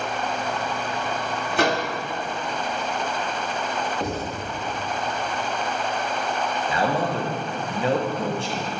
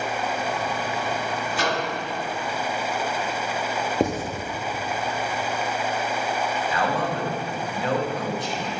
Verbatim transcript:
Now, no coaching.